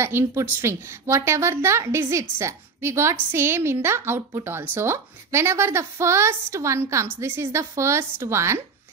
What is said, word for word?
input string. Whatever the digits, we got same in the output also. Whenever the first one comes, this is the first one.